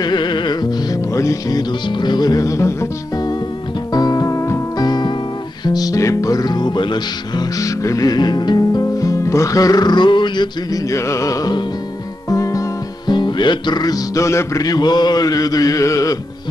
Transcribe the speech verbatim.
панихиду справлять. Степь порубана шашками, похоронит меня. Ветры с дона привольные